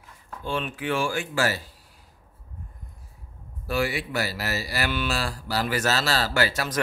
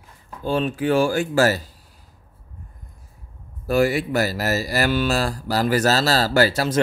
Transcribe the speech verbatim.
Onkyo ích bảy. Đôi ích bảy này em bán với giá là bảy trăm rưỡi.